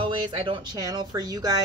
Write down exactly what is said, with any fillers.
Always, I don't channel for you guys.